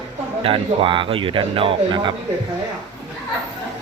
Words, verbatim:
ด้านขวาก็อยู่ด้านนอกนะครับ